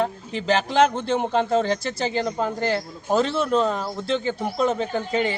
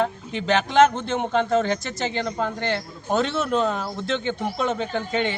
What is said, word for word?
ಈ ಬ್ಯಾಕ್ಲಾಗ್ ಉದ್ಯೋಗ ಮುಖಾಂತರ ಅವ್ರು ಹೆಚ್ಚೆಚ್ಚಾಗಿ ಏನಪ್ಪಾ ಅಂದರೆ ಅವರಿಗೂ ಉದ್ಯೋಗಕ್ಕೆ ತುಂಬಿಕೊಳ್ಳಬೇಕಂತೇಳಿ